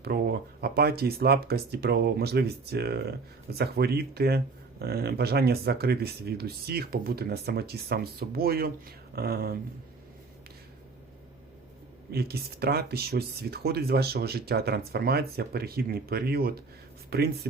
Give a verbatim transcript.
про апатію, слабкість, про можливість захворіти, бажання закритись від усіх, побути на самоті сам з собою, якісь втрати, щось відходить з вашого життя, трансформація, перехідний період. В принципі,